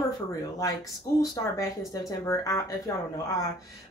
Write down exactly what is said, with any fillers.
For real, like school start back in September. I, if y'all don't know, I